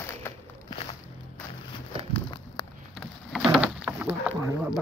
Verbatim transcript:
Wah, wah,